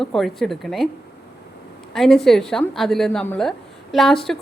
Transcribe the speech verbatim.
കുഴച്ചെടുക്കണേ. അതിന് ശേഷം അതിൽ നമ്മൾ ലാസ്റ്റ്